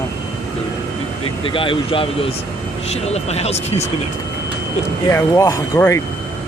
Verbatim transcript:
The, the, the guy who was driving goes, shit, I left my house keys in it. Yeah, wow, great.